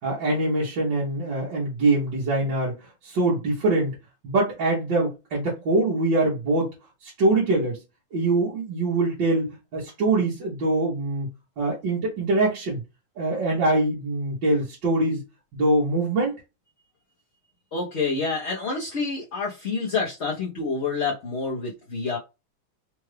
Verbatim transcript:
uh, animation and uh, and game design are so different, but at the at the core we are both storytellers. You you will tell uh, stories, though mm, uh, inter- interaction, uh, and I mm, tell stories though movement. Okay, yeah, and honestly, our fields are starting to overlap more with V R.